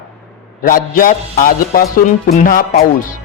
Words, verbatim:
राज्यात आजपासून पुन्हा पाऊस.